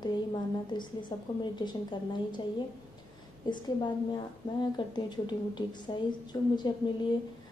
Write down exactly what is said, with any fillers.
यही मानना, तो इसलिए सबको मेडिटेशन करना ही चाहिए। इसके बाद मैं मैं करती हूँ छोटी मोटी एक्सरसाइज जो मुझे अपने लिए